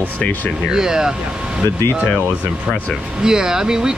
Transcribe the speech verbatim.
station here. Yeah. The detail uh, is impressive. Yeah, I mean, we